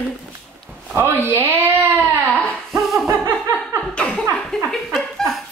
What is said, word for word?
Oh yeah!